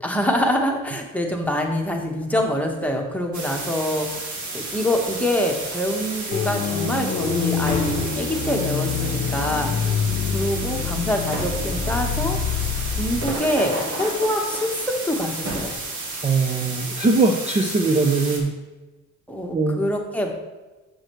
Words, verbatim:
네, 좀 많이 사실 잊어버렸어요. 그러고 나서 이거 이게 배운 지가 정말 저희 아이 아기 때 배웠으니까. 그리고 강사 자격증 따서 중국에 해부학 실습도 갔어요. 어, 해부학 실습이라면은 어, 어. 그렇게